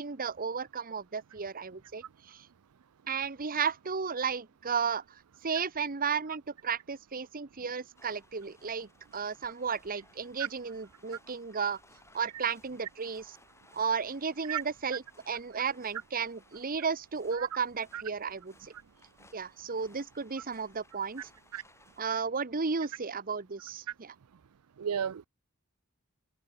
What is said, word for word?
the overcome of the fear, I would say. And we have to like uh, safe environment to practice facing fears collectively, like uh, somewhat like engaging in making uh, or planting the trees, or engaging in the self environment can lead us to overcome that fear, I would say. Yeah, so this could be some of the points. Uh, what do you say about this? Yeah. Yeah.